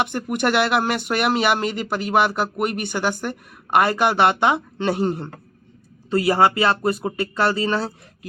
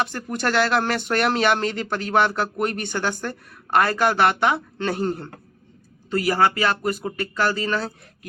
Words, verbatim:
आपसे पूछा जाएगा मैं स्वयं या मेरे परिवार का कोई भी सदस्य आयकर दाता नहीं है, तो यहाँ पे आपको इसको टिक कर देना है।